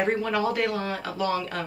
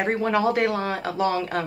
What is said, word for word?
everyone all day long, long um,